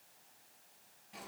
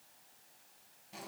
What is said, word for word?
(no speech)